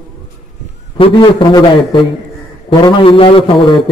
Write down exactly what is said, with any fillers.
புதிய சமுதாயத்தை, கொரோனா இல்லாத சமுதாயத்தை